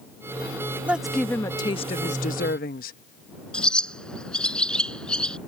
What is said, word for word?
Let's give him a taste of his deservings.